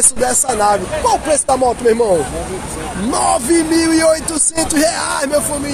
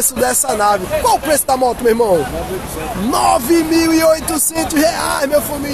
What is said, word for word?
Dessa nave. Qual o preço da moto, meu irmão? nove mil e oitocentos reais, meu família.